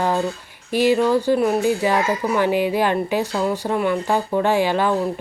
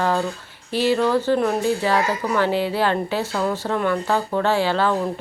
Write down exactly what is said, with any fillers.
ఈ రోజు నుండి జాతకం అనేది అంటే సంవత్సరం అంతా కూడా ఎలా ఉంటుంది